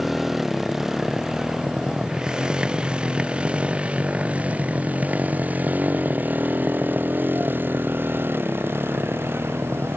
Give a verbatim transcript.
(no speech)